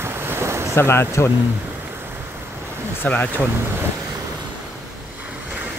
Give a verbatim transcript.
ศาลาชนศาลาชน